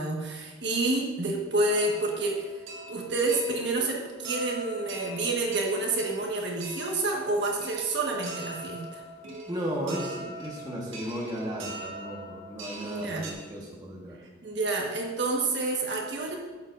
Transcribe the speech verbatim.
Y después, porque ustedes primero se quieren, eh, vienen de alguna ceremonia religiosa o va a ser solamente la fiesta. No, es, es una ceremonia larga, no, no hay nada ya. religioso por detrás. Ya, entonces, ¿a qué hora